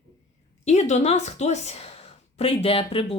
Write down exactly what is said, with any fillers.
І до нас хтось прийде, прибуде.